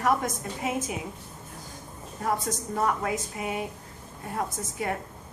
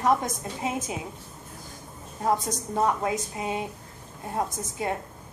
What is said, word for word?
help us in painting. It helps us not waste paint. It helps us get